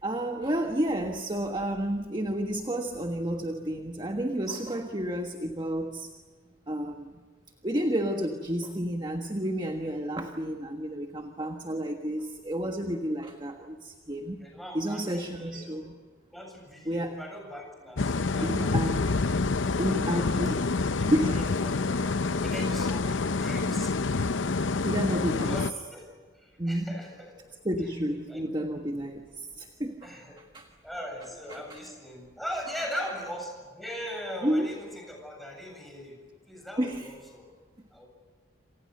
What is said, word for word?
Uh, well, yeah. So, um, you know, we discussed on a lot of things. I think he was super curious about. Um, we didn't do a lot of gisting, and still me and you are laughing, and you know, we can banter like this. It wasn't really like that with him. And how His own banter sessions, so that will we be if are I not banting at all. we are we are And then you see dreams. would that not be nice? Mm. Say the truth. Would that not be nice? All right, so I'm listening. Oh yeah, that would be awesome. Yeah, I didn't even think about that. I didn't even hear you. Please, that would be awesome.